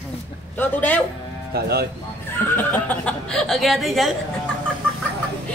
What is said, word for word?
Cho tôi đeo. Trời ơi. Ok tí chứ.